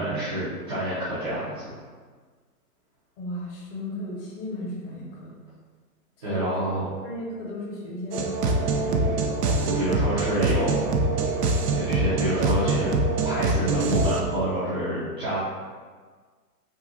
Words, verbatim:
门是专业课这样子。哇，十门课有七门是专业课。对，然后专业课都是学尖的。比如说是有有些，比如说是 Python 的部分，或者说是 Java